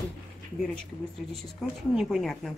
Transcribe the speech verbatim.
Бирочки быстро здесь искать. Непонятно.